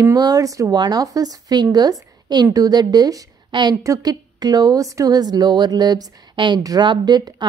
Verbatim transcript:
immersed one of his fingers into the dish and took it close to his lower lips and rubbed it